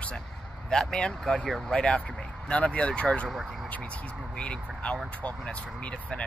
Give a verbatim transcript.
percent. That man got here right after me. None of the other chargers are working, which means he's been waiting for an hour and twelve minutes for me to finish.